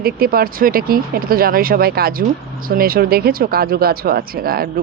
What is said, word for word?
দেখতে পারছো এটা কি? এটা তো জানোই সবাই, কাজু। সো মেশোর দেখেছো কাজু গাছও আছে।